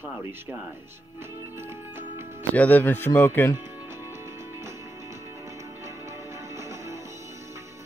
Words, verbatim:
cloudy skies. See, I live in Shamokin.